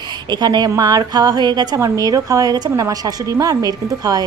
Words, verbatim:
এখানে মার খাওয়া হয়ে গেছে, আমার মেয়েরও খাওয়া হয়ে গেছে, মানে আমার শাশুড়ি মা আর মেয়ের কিন্তু খাওয়া